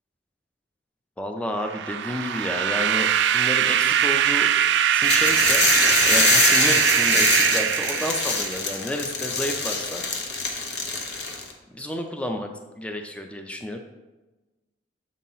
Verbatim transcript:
Vallahi abi dediğin gibi ya yani filmlerin eksik olduğu kimseyse eğer bu filmler içinde eksiklerse oradan saldıracağız. Yani neresinde zayıflarsa biz onu kullanmak gerekiyor diye düşünüyorum.